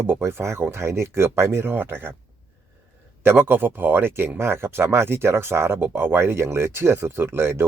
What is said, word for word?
ระบบไฟฟ้าของไทยเนี่ยเกือบไปไม่รอดนะครับแต่ว่ากฟผเนี่ยเก่งมากครับสามารถที่จะรักษาระบบเอาไว้ได้อย่างเหลือเชื่อสุดๆเลย